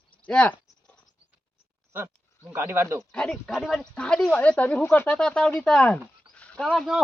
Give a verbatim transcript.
એ હું ગાડી વાળ દઉં ગાડી ગાડી વાળી ગાડી વાળે તમે શું કરતા હતા તાવડી તાન કાવા જો